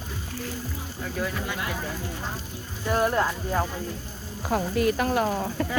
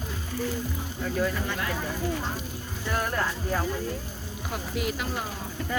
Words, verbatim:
เราเดินน้ำมันจะเดินเจอเหลืออันเดียวมันของดีต้องรอ